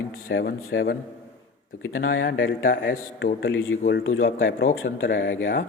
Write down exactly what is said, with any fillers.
seven seven, तो कितना आया delta S total is equal to जो आपका अप्रॉक्स अंतर आया गया